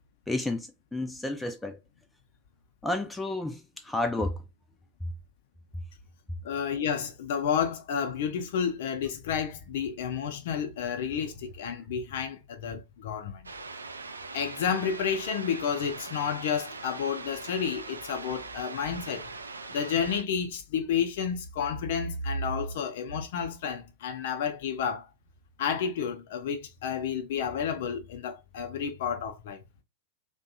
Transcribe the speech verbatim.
patience, and self respect earned through hard work. Uh, yes, the words uh, beautiful uh, describes the emotional, uh, realistic, and behind the government. Exam preparation because it's not just about the study, it's about a mindset. The journey teaches the patience, confidence, and also emotional strength, and never give up attitude, uh, which uh, will be available in the every part of life.